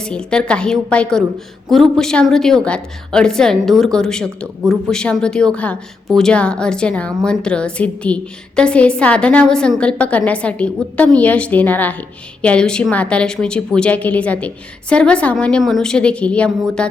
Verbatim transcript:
असेल तर काही उपाय करून गुरुपुष्यामृत योगात अडचण दूर करू शकतो. गुरुपुष्यामृत योग हा पूजा, अर्चना, मंत्र, सिद्धी तसेच साधना व संकल्प करण्यासाठी उत्तम यश देणारा आहे. या दिवशी माता लक्ष्मीची पूजा केली जाते. सर्वसामान्य मनुष्य देखील या मुहूर्तात